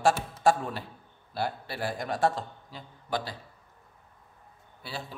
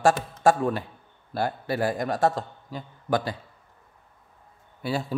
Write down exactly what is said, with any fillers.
tắt tắt luôn này. Đấy, đây là em đã tắt rồi nhé, bật này. Đây nhá.